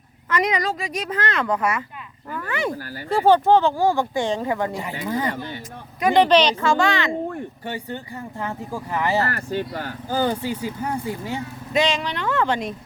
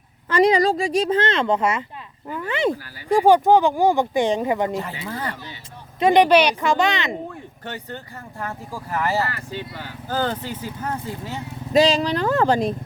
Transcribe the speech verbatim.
อันนี้นะลูกจะยี่สิบห้าบ่คะคือโพดโพบักโม่บักแตงแถวบ้านนี้ใหญ่มากจนได้แบกเข้าบ้านเคยซื้อข้างทางที่ก็ขายอ่ะห้าสิบอ่ะเออสี่สิบห้าสิบเนี้ยแดงมาเนาะบ้านนี้